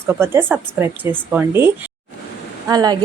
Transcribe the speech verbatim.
చేసుకోకపోతే సబ్స్క్రైబ్ చేసుకోండి. అలాగే